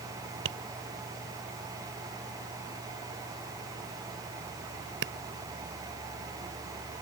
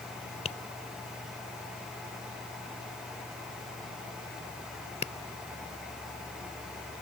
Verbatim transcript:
(no speech)